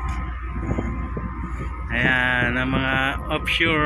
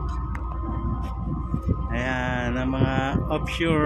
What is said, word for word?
Ayan, ang mga offshore